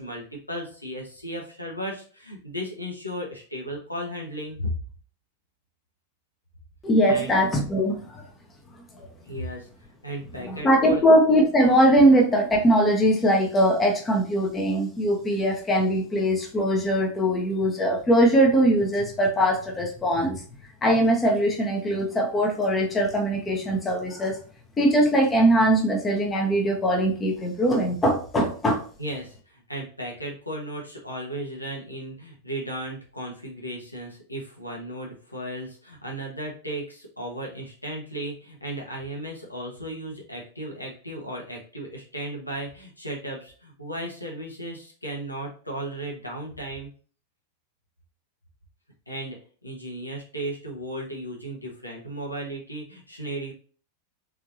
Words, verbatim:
multiple C S C F servers. This ensures stable call handling. Yes, And that's true. yes, and packet Packet call. flow keeps evolving with the technologies like uh, edge computing. U P F can be placed closer to user, closer to users for faster response. I M S solution includes support for richer communication services. Features like enhanced messaging and video calling keep improving. Yes, and packet core nodes always run in redundant configurations. If one node fails, another takes over instantly, and I M S also use active active or active standby setups. Voice services cannot tolerate downtime, and engineers test Volt using different mobility scenarios.